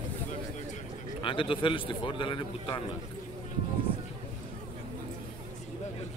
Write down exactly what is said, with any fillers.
Αν και το θέλεις στη Ford, αλλά είναι πουτάνα.